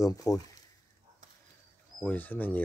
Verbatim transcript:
Ươm phôi, phôi rất là nhiều.